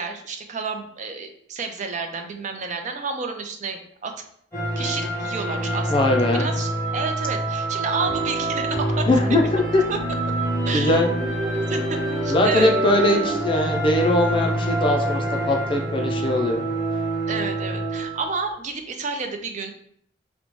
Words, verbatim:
işte kalan, eee, sebzelerden, bilmem nelerden hamurun üstüne atıp pişirip yiyorlarmış Vay aslında. be. Biraz Evet, evet. Şimdi, "A, bu bilgiyi de ne yaparsın?" Güzel. Zaten hep böyle hiç, eee, değeri olmayan bir şey daha sonrasında patlayıp böyle şey oluyor. Evet, evet. Ama gidip İtalya'da bir gün